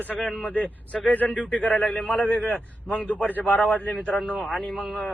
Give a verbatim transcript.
सगळ्यांमध्ये सगळेजण ड्युटी करायला लागले, मला वेगळं. मग दुपारचे बारा वाजले मित्रांनो आणि मग